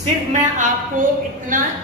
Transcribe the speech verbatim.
सिर्फ मैं आपको इतना